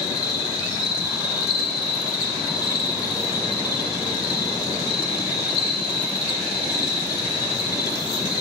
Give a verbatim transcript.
(no speech)